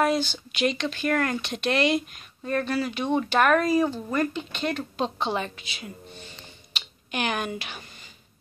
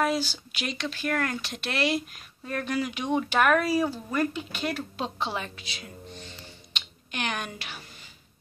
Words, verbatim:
Guys, Jacob here, and today we are gonna do Diary of a Wimpy Kid book collection. And